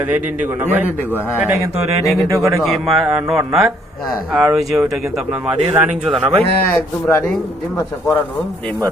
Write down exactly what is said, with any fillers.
Red Indigo না ভাই? এটা কিন্তু রেড ইন্ডিগো কি নর না? আর ওই যে ওইটা কিন্তু আপনার মাদি রানিং জোড়া না ভাই? হ্যাঁ একদম রানিং, ডিম বাচ্চা করানো। ডিম